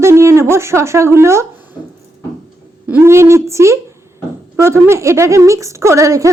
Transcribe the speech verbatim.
নিয়ে নেব শসাগুলো নিয়ে নিচ্ছি। প্রথমে এটাকে মিক্সড করে রেখে